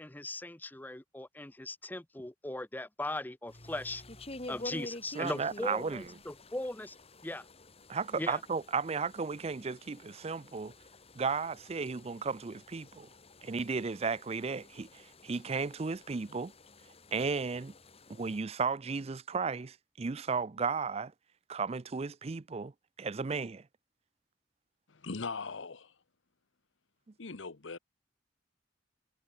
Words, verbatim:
in his sanctuary or in his temple or that body or flesh of Jesus. And the fullness, the fullness, yeah. How come, yeah. how come, I mean, how come we can't just keep it simple? God said he was going to come to his people, and he did exactly that. He he came to his people, and when you saw Jesus Christ, you saw God coming to his people as a man. No. You know better.